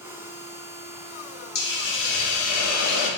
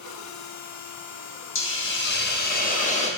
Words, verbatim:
(no speech)